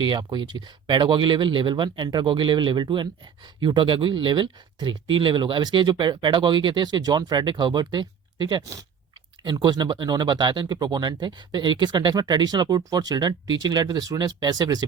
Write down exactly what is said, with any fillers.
ये आपको ये चीज़ pedagogy level level one, एंट्रागॉजी level level two and ह्यूटागॉजी level three, तीन लेवल होगा। अब इसके जो पेडागॉजी के थे इसके जॉन फ्रेडरिक हर्बर्ट थे, ठीक है, इनको इन्होंने बताया था, इनके प्रोपोनेंट थे। फिर किस कंटेक्स्ट में traditional approach for children teaching late with students passive